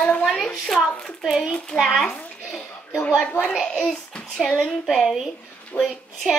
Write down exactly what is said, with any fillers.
The one is Shockberry Blast. The red one is Chillin' Berry with